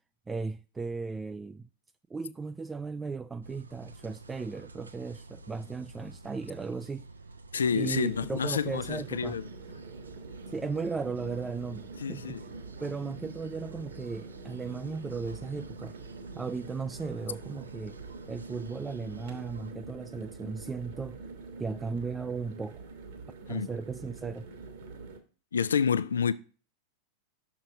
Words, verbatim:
Este, el- uy, ¿cómo es que se llama el mediocampista? Schweinsteiger, creo que es Bastian Schweinsteiger, algo así. Sí, sí, Y no, creo no como sé que de cómo se esa época. escribe, pero Sí, es muy raro, la verdad, el nombre. sí, sí. Pero más que todo yo era como que Alemania, pero de esas épocas. Ahorita no sé, veo como que el fútbol alemán, más que toda la selección, siento que ha cambiado un poco, para Mm. serte sincero. Yo estoy muy, muy